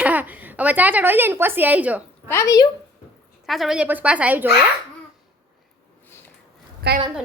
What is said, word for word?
હવે ચાચડ હોય જાય ને પછી આવજો કાવ્યું ચાચડ હોય જાય પછી પાછા આવજો કાંઈ વાંધો